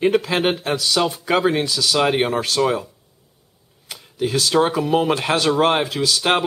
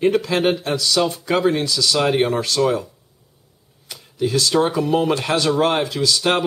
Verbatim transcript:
independent and self-governing society on our soil. The historical moment has arrived to establish